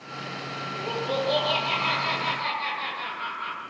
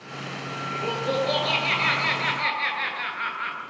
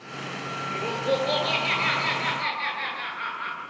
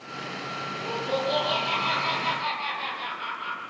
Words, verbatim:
(no speech)